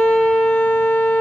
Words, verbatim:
(no speech)